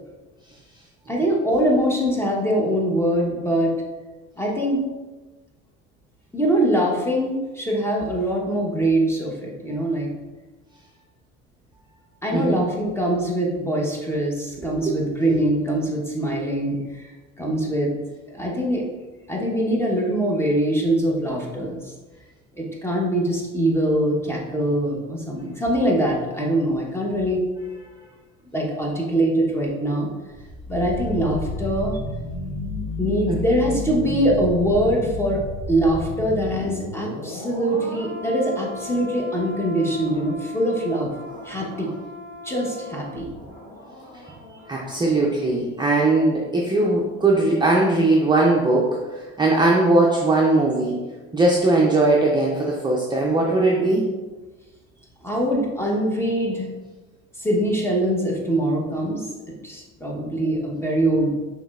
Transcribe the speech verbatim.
I think all emotions have their own word, but I think, you know, laughing should have a lot more grades of it, you know, like I know laughing comes with boisterous, comes with grinning, comes with smiling, comes with. I think I think we need a little more variations of laughters. It can't be just evil cackle or something, something like that. I don't know. I can't really like articulate it right now, but I think laughter needs. There has to be a word for laughter that has absolutely that is absolutely unconditioned. You know, full of love, happy, just happy. Absolutely. And if you could re- unread one book and unwatch one movie just to enjoy it again for the first time, what would it be? I would unread Sidney Sheldon's If Tomorrow Comes. It's probably a very old